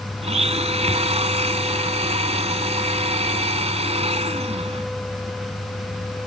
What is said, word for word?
(no speech)